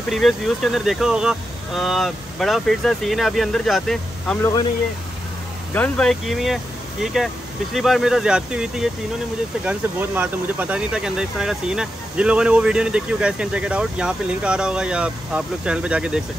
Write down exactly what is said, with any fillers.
Previous views के अंदर देखा होगा, आ, बड़ा फिट सा सीन है। अभी अंदर जाते हैं। हम लोगों ने ये गन बाई की हुई है, ठीक है। पिछली बार मेरे साथ ज़्यादती हुई थी, ये चीनों ने मुझे इससे गन से बहुत मारा था। मुझे पता नहीं था कि अंदर इस तरह का सीन है। जिन लोगों ने वो वीडियो नहीं देखी हो guys can check it out. यहाँ पे लिंक आ रहा होगा या आप लोग चैनल पे जाके देख सकते हैं।